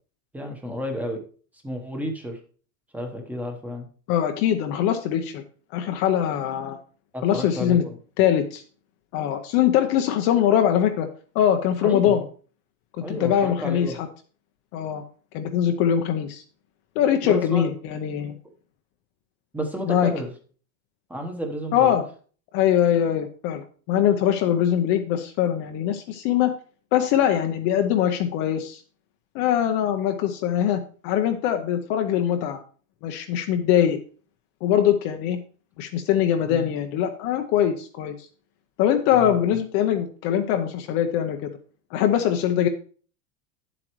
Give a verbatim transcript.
يعني مش من قريب قوي، اسمه ريتشر، مش عارف اكيد عارفه يعني. اه اكيد انا خلصت ريتشر اخر حلقه، خلصت اتفرجت عليه السيزون برضه. الثالث. اه السيزون الثالث لسه خلصان من قريب على فكره، اه كان في ايوه رمضان، كنت ايوه متابعها يوم اتفرجت عليه الخميس برضه. حتى. اه كانت بتنزل كل يوم خميس. لا ريتشر بس هو جميل يعني. بس معاك. متكرر، عامل زي بريزون بريك. اه ايوه ايوه ايوه فعلا، مع اني ما اتفرجتش على بريزن بريك، بس فعلا يعني ناس في السيما، بس لا يعني بيقدموا اكشن كويس. آه نوعا ما قصه يعني، ها، عارف انت بتتفرج للمتعه، مش مش متضايق، وبرضك يعني ايه، مش مستني جمدان مم. يعني، لا آه كويس كويس. طب انت ايوه فاهم. بالنسبه انك اتكلمت عن المسلسلات يعني كده، انا احب اسال السؤال ده جدا.